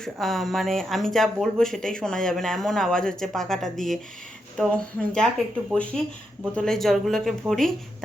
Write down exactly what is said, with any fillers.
মানে আমি যা বলবো সেটাই শোনা যাবে না, এমন আওয়াজ হচ্ছে পাখাটা দিয়ে। তো যাক, একটু বসি, বোতলের জলগুলোকে ভরি।